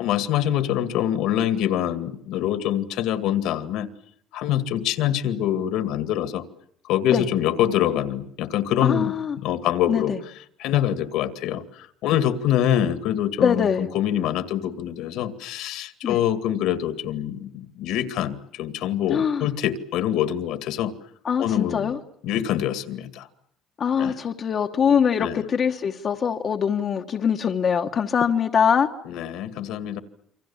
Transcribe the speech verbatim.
어 말씀하신 것처럼 좀 온라인 기반으로 좀 찾아본 다음에 한 명 좀 친한 친구를 만들어서 거기에서 네. 좀 엮어 들어가는 약간 그런 아 어 방법으로 네네. 해 나가야 될 것 같아요. 오늘 덕분에 그래도 쪼끔 네네. 고민이 많았던 부분에 대해서 네. 쪼끔 그래도 좀 유익한 좀 정보 꿀팁 뭐 이런 거 얻은 것 같아서 아 어 너무 진짜요? 유익한 대화였습니다. 네. 아 저도요. 도움을 이렇게 네. 드릴 수 있어서 어 너무 기분이 좋네요. 감사합니다. 네 감사합니다.